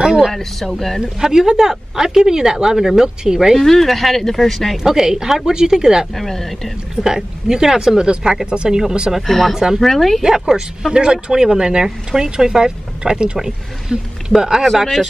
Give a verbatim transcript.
Oh, that is so good. Have you had that? I've given you that lavender milk tea, right? Mm-hmm. I had it the first night. Okay, how, what did you think of that? I really liked it. Okay, you can have some of those packets. I'll send you home with some if you want some. Really? Yeah, of course. Uh-huh. There's like twenty of them in there. twenty, twenty-five, I think twenty. But I have so access nice.